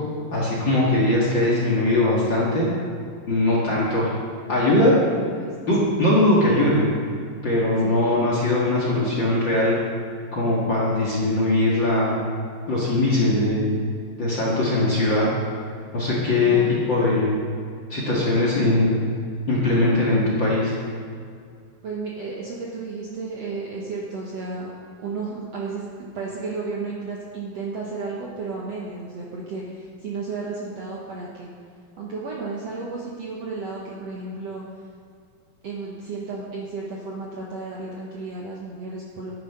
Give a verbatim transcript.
así como que dirías que ha disminuido bastante, no tanto. ¿Ayuda? Du- no dudo que ayude, pero no, no ha sido una solución real como para disminuir la, los índices de, de asaltos en la ciudad. No sé qué tipo de situaciones se implementen en tu país. Pues mi- e- eso que tú dijiste eh, es cierto, o sea, uno a veces parece que el gobierno intas- intenta hacer algo, pero a medias, o sea, porque si no se da resultado, ¿para qué? Aunque bueno, es algo positivo por el lado que, por ejemplo, en cierta, en cierta forma trata de darle tranquilidad a las mujeres, por lo-